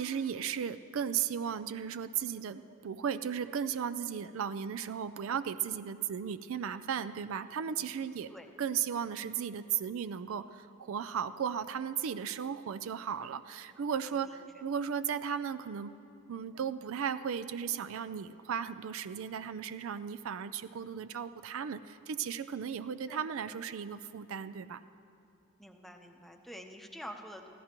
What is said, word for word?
其实也是更希望就是说自己的不会就是更希望自己老年的时候不要给自己的子女添麻烦，对吧？他们其实也对。更希望的是自己的子女能够活好，过好他们自己的生活就好了。如果说的确。如果说在他们可能，嗯，都不太会就是想要你花很多时间在他们身上，你反而去过度地照顾他们，这其实可能也会对他们来说是一个负担，对吧？明白明白，对，你是这样说的